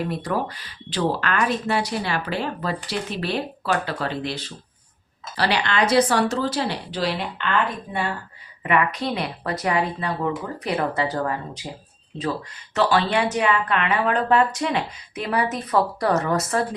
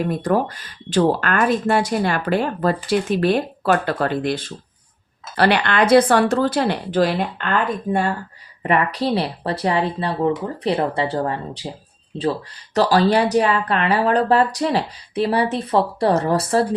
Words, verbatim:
મિત્રો જો આ રીતના છે ને આપણે વચ્ચેથી બે કટ કરી દઈશું અને આ જે સંતરું છે ને જો એને આ રીતના રાખીને પછી આ રીતના ગોળ ગોળ ફેરવતા જવાનું છે. જો તો અહીંયા જે આ કાણાવાળો ભાગ છે ને તેમાંથી ફક્ત રસ જ